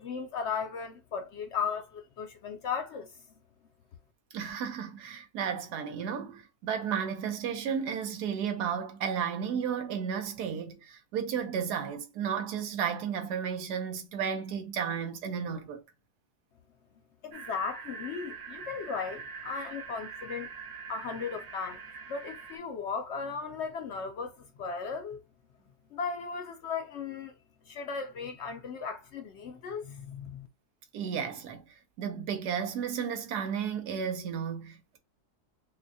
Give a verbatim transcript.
Dreams arrive in forty-eight hours with no shipping charges. That's funny, you know. But manifestation is really about aligning your inner state with your desires, not just writing affirmations twenty times in a notebook. Exactly. You can write, I am confident a hundred of times. But if you walk around like a nervous squirrel, the universe is like, mm, should I wait until you actually believe this? Yes, like the biggest misunderstanding is, you know,